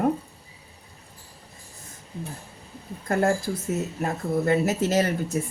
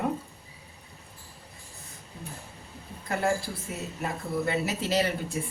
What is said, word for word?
colour చూసి నాకు వెంటనే తినేయాలనిపించేసి